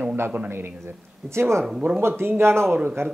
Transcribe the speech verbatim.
உண்டாக்கும்னு நினைக்கிறீங்க சார்? நிச்சயமாக ரொம்ப ரொம்ப தீங்கான ஒரு கருத்து